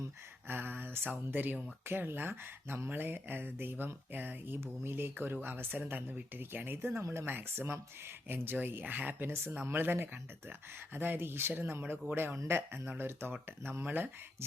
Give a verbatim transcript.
സൗന്ദര്യവും ഒക്കെയുള്ള നമ്മളെ ദൈവം ഈ ഭൂമിയിലേക്ക് ഒരു അവസരം തന്നു വിട്ടിരിക്കുകയാണ്. ഇത് നമ്മൾ മാക്സിമം എൻജോയ് ചെയ്യുക. ഹാപ്പിനെസ് നമ്മൾ തന്നെ കണ്ടെത്തുക. അതായത് ഈശ്വരൻ നമ്മുടെ കൂടെ ഉണ്ട് എന്നുള്ളൊരു തോട്ട് നമ്മൾ